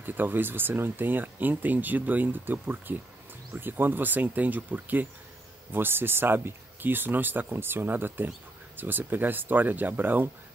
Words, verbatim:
que talvez você não tenha entendido ainda o teu porquê. Porque quando você entende o porquê, você sabe que isso não está condicionado a tempo. Se você pegar a história de Abraão,